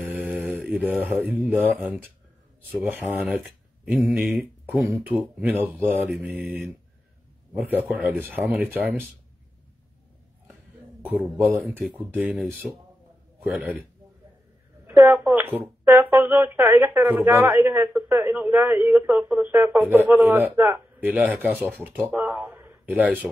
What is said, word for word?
إله إلا أنت سبحانك إني كنت من الظالمين. مركا كو عليس how many times كربضة انتي كو دينيسو كو علي سيقو سيقو زوجك ايغا حيرا مقارا ايغا هيستا انو إلهي ايغا صوفر الشيقو كربضة واسدا إلهي كاسو فرطو إلهي